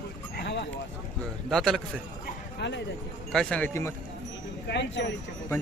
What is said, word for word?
दाताला कसं आहे? काय सांगाय किंमत?